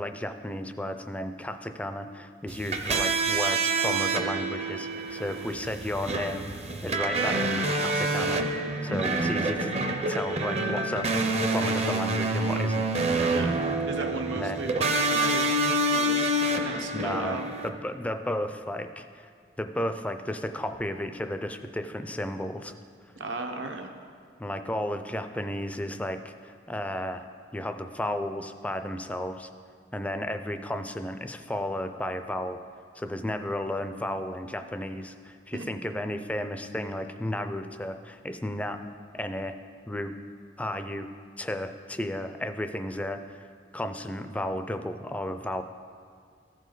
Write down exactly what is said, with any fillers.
like Japanese words, and then katakana is used for like words from other languages. So if we said your name, they'd write that in katakana, so it's easy to tell like what's a, from another language and what isn't. Is that one mostly? No, they're, they're both like they're both like just a copy of each other, just with different symbols. Ah, uh, alright. Like all of Japanese is like uh, you have the vowels by themselves, and then every consonant is followed by a vowel. So there's never a learned vowel in Japanese. If you think of any famous thing like Naruto, it's na, ene, ru, ayu, te, tia. Everything's a consonant, vowel, double, or a vowel.